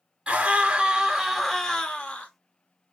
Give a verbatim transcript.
(no speech)